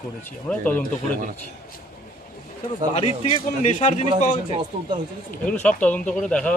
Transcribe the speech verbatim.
করেছি, আমরা তদন্ত করে দেখছি। বাড়ির থেকে কোনো নেশার জিনিস পাওয়া গেছে? এগুলো সব তদন্ত করে দেখা